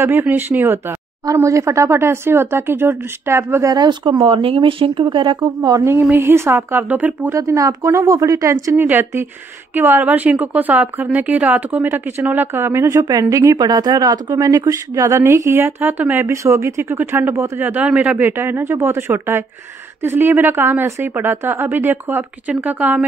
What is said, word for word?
कभी फिनिश नहीं होता। और मुझे फटाफट ऐसे होता कि जो स्टेप वगैरह है उसको मॉर्निंग में, सिंक वगैरह को मॉर्निंग में ही साफ कर दो, फिर पूरा दिन आपको ना वो बड़ी टेंशन नहीं रहती कि बार बार सिंक को साफ करने की। रात को मेरा किचन वाला काम है ना जो पेंडिंग ही पड़ा था, रात को मैंने कुछ ज्यादा नहीं किया था तो मैं भी सो गई थी क्योंकि ठंड बहुत ज्यादा और मेरा बेटा है ना जो बहुत छोटा है, तो इसलिए मेरा काम ऐसे ही पड़ा था। अभी देखो अब किचन का काम है